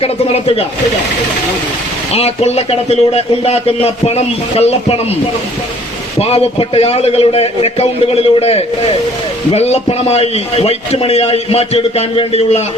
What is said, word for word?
കടത്ത് നടത്തുക. ആ കൊള്ളക്കടത്തിലൂടെ ഉണ്ടാക്കുന്ന പണം, കള്ളപ്പണം പാവപ്പെട്ട ആളുകളുടെ അക്കൗണ്ടുകളിലൂടെ വെള്ളപ്പണമായി, വൈറ്റ് മണിയായി മാറ്റിയെടുക്കാൻ വേണ്ടിയുള്ള